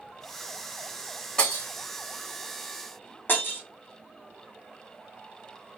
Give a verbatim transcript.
(no speech)